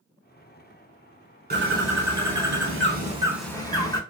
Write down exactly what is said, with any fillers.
(no speech)